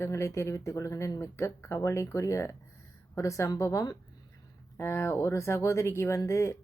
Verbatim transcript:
ங்களை தெரிவித்துக் கொள்கின்றேன். மிக்க கவலைக்குரிய ஒரு சம்பவம். ஒரு சகோதரிக்கு வந்து